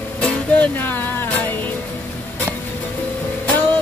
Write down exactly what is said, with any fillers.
in the night.